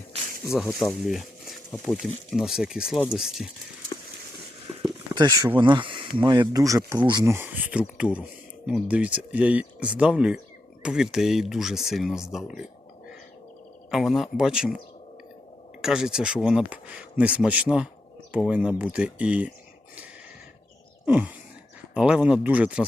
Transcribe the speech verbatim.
заготавлює, а потім на всякі сладості, те, що вона має дуже пружну структуру. Ну, от дивіться, я її здавлюю, повірте, я її дуже сильно здавлюю. А вона, бачимо, кажеться, що вона б не смачна повинна бути, і, ну, але вона дуже транспортна.